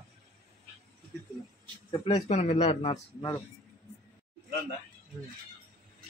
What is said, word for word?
చెప్పులు వేసుకొని మిల్లాడు నడుచు నడు